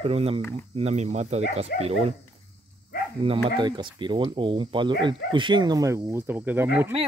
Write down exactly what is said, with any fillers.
pero una, una mi mata de caspirol. Una mata de caspirol o un palo. El pushing no me gusta porque da mucho.